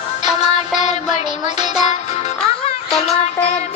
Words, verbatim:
टमाटर बड़ी मजेदार, आहा टमाटर